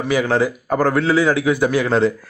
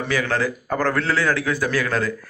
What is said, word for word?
Dummy ஆக்கினார். அப்புறம் வில்லுலேயும் நடிக்க வச்சு டம்மி ஆக்கினார்.